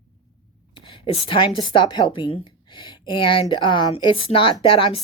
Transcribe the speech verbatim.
It's time to stop helping. And um, it's not that I'm